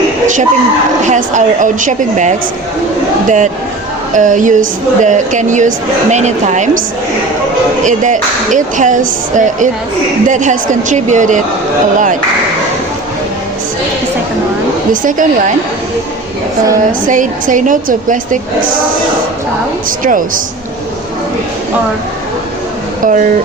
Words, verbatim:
shopping has our own shopping bags that uh, use the can use many times. It, that it has uh, it that has contributed a lot. The second one. The second one. Uh, say say no to plastic straws. Or or